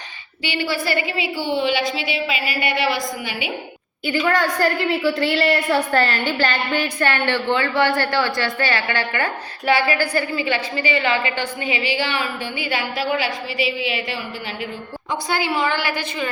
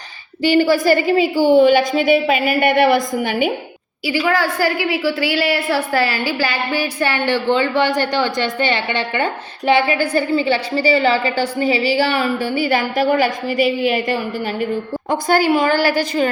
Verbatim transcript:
దీనికి వచ్చేసరికి మీకు లక్ష్మీదేవి పెండెంట్ అయితే వస్తుందండి. ఇది కూడా వచ్చేసరికి మీకు త్రీ లేయర్స్ వస్తాయండి. Black beads and gold balls అయితే వచ్చేస్తాయి అక్కడక్కడ. లాకెట్ వచ్చేసరికి మీకు లక్ష్మీదేవి లాకెట్ వస్తుంది, హెవీగా ఉంటుంది. ఇదంతా కూడా లక్ష్మీదేవి అయితే ఉంటుందండి రూపు. ఒకసారి ఈ మోడల్ అయితే చూడండి.